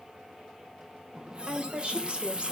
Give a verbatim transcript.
And for Shakespeare's